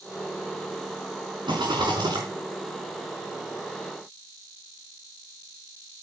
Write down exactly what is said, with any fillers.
(no speech)